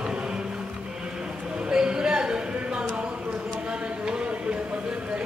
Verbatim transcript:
Poi durato il primo otro,